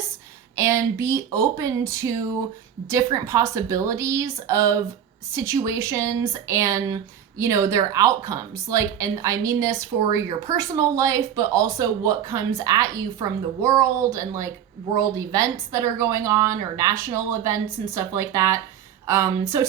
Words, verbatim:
and be open to different possibilities of situations and, you know, their outcomes. Like, and I mean this for your personal life, but also what comes at you from the world and like world events that are going on or national events and stuff like that. Um, so